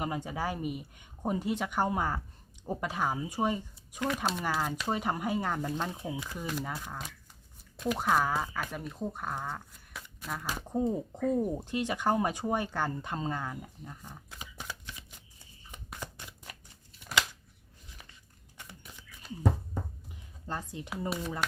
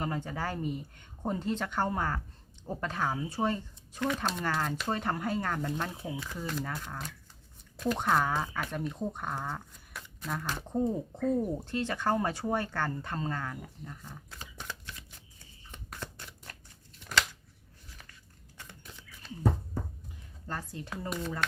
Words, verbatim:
กำลังจะได้มีคนที่จะเข้ามาอุปถัมภ์ช่วยช่วยทำงานช่วยทำให้งานมันมั่นคงขึ้นนะคะคู่ค้าอาจจะมีคู่ค้านะคะคู่คู่ที่จะเข้ามาช่วยกันทำงานนะคะราศีธนูแล้ว